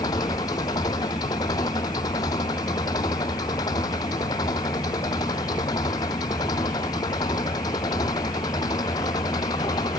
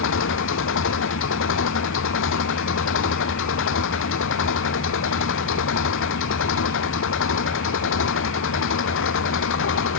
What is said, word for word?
(no speech)